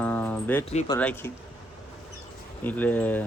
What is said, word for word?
battery પર રાખી એટલે